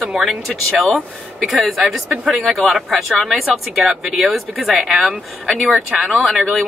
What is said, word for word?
the morning to chill because I've just been putting like a lot of pressure on myself to get up videos because I am a newer channel and I really